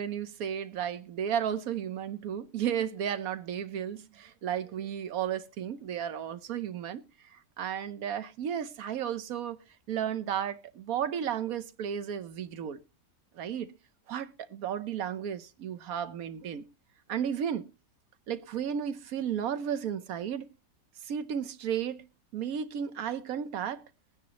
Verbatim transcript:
when you said like they are also human too. Yes, they are not devils like we always think. They are also human. And uh, yes, I also learned that body language plays a big role, right? What body language you have maintained, and even like when we feel nervous inside, sitting straight, making eye contact,